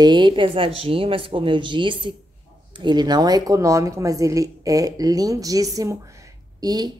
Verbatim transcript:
Bem pesadinho, mas como eu disse, ele não é econômico, mas ele é lindíssimo e